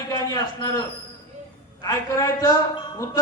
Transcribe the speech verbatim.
असणार काय करायचं उत्तर